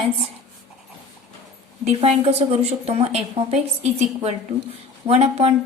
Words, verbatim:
define कसं करू शकतो मग F of x is equal to one upon